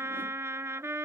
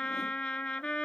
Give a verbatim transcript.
(no speech)